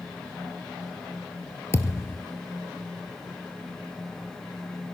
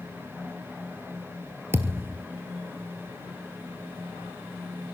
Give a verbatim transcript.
(no speech)